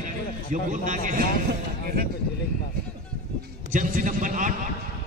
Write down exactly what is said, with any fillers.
यो गोल लागे है Jersey number आठ